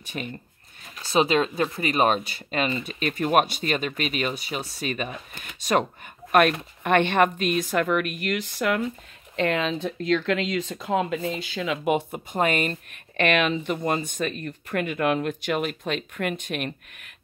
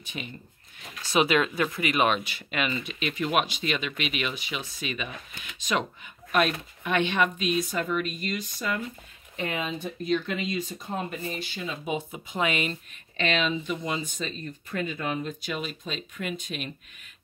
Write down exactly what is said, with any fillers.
chain. So they're, they're pretty large. And if you watch the other videos, you'll see that. So I, I have these. I've already used some. And you're going to use a combination of both the plain and the ones that you've printed on with Gelli Plate printing.